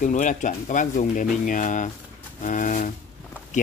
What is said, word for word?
tương đối là chuẩn, các bác dùng để mình uh, uh,